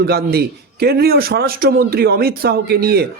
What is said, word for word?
গান্ধী কেন্দ্রীয় স্বরাষ্ট্রমন্ত্রী অমিত শাহকে নিয়ে